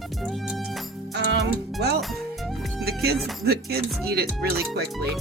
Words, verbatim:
Um, well, the kids, the kids eat it really quickly.